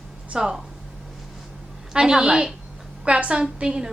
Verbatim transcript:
สองอันนี้ grab something in the